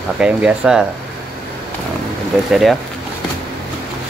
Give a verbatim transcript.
pakai yang biasa. Nah, tentu saja.